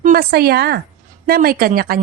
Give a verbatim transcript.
masaya na may kanya-kanya